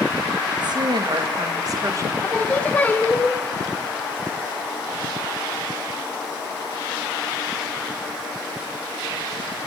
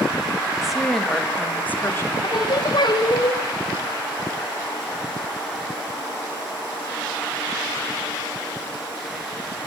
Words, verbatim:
Silver construction.